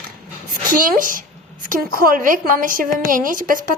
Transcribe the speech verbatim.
Z kimś, z kimkolwiek mamy się wymienić bez